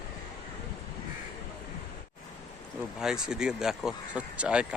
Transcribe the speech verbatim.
ও ভাই সেদিকে দেখো সব চায়